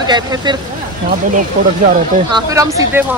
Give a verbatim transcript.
गए थे, फिर यहाँ पे लोग प्रोडक्ट जा रहे थे। हाँ, फिर हम सीधे